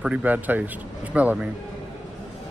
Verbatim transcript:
Pretty bad taste. The smell, I mean.